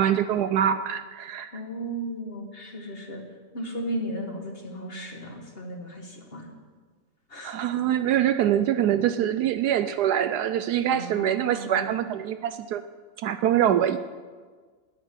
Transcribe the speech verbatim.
完就跟我妈玩。哦，是是是，那说明你的脑子挺好使的，所以那个还喜欢。没有，就可能就可能就是练练出来的，就是一开始没那么喜欢，他们可能一开始就假装让我